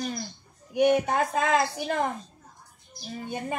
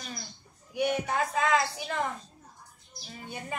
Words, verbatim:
Sige, taas ha. Sino? Mm, yan na.